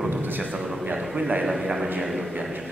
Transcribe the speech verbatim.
prodotto sia stato doppiato. Quella è la vera magia del doppiaggio.